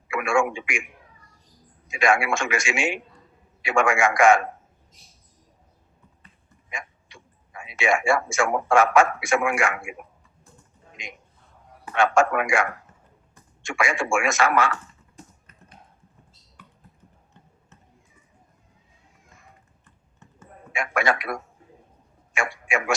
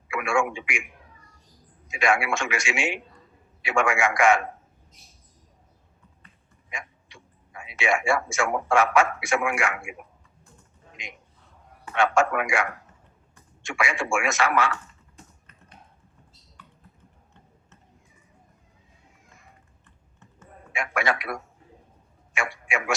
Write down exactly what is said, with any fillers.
mendorong jepit. Jadi angin masuk dari sini, dia meregangkan. Ya, tuh. Nah ini dia ya, bisa merapat, bisa merenggang gitu. Ini rapat merenggang supaya tebalnya sama. Ya banyak gitu. Tiap tiap